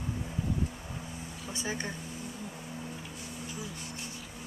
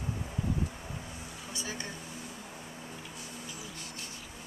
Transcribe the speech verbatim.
Consegue?